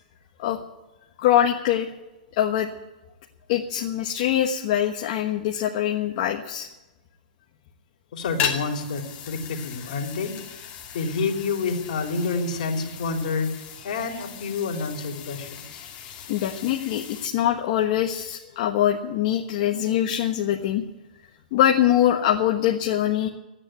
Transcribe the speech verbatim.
a chronicle uh, with its mysterious wells and disappearing wives. Those are the ones that stick with you, aren't they? They leave you with a lingering sense of wonder and a few unanswered questions. Definitely, it's not always about neat resolutions within, but more about the journey.